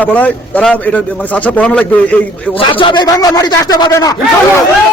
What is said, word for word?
পড়ায় তারা এটা মানে সাতশো পড়ানো লাগবে এই বাংলা মাটিতে আসতে পারবে না।